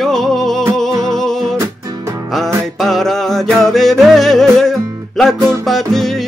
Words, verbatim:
Ay, para allá, bebé, la culpa a ti.